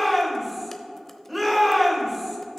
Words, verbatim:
Lance! Lance!